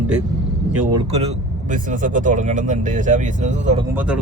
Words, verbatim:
ഓൾക്കൊരു business ഒക്കെ തുടങ്ങണമെന്നുണ്ട്. പക്ഷെ ആ ബിസിനസ് തുടങ്ങുമ്പോൾ